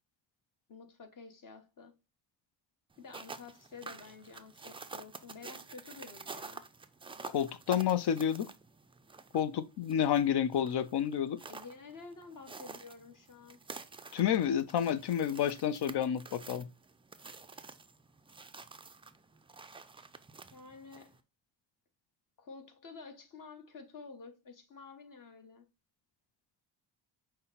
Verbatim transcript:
Mutfak eşyası. Bir de ankastre de bence ankastre olsun. Beyaz kötü durur ya. Koltuktan bahsediyorduk. Koltuk ne hangi renk olacak onu diyorduk. Genel evden bahsediyorum şu an. Tüm evi, tamam tüm evi baştan sona bir anlat bakalım. Yani koltukta da açık mavi kötü olur. Açık mavi ne öyle?